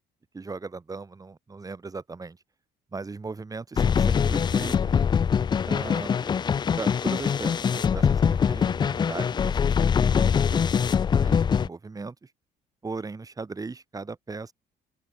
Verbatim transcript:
e que joga na dama, não não lembro exatamente. Mas os movimentos são sempre, hã, pra todas as peças. Peças movimentos, porém no xadrez cada peça